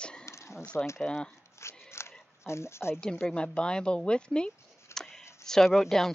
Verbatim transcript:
I was like, uh, I'm, I didn't bring my Bible with me. So I wrote down